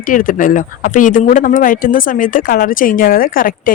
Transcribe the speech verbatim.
എടുത്തിട്ടുണ്ടല്ലോ. അപ്പോൾ ഇതും കൂടെ നമ്മൾ വഴറ്റുന്ന സമയത്ത് കളർ ചേഞ്ച് ആകാതെ കറക്റ്റ്